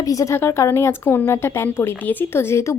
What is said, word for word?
ভিজে থাকার কারণেই আজকে অন্য একটা প্যান্ট পরিয়ে দিয়েছি। তো যেহেতু